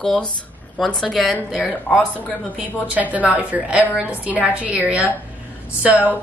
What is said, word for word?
Goals. Once again, they're an awesome group of people. Check them out if you're ever in the Steinhatchee area. So